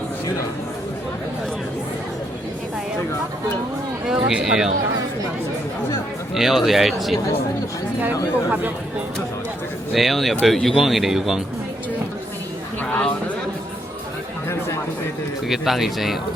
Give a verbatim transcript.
에어가 이게 에어. 에어가 더 얇지. 얇고 가볍고. 에어는 옆에 유광이래 유광. 그게 딱 이제